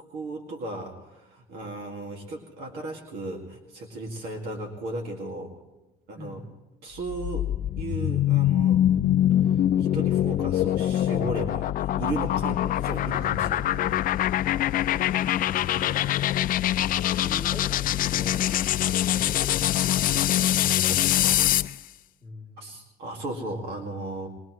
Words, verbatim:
校とか、あの、比較、新しく設立された学校だけど、あの、そういう、あの、人にフォーカスを絞ればいるのかな、そう思います。あ、そうそう、あの、